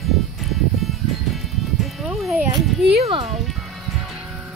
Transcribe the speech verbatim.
Bố thì ăn hiếu không?